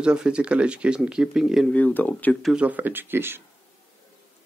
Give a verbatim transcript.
of physical education, keeping in view the objectives of education.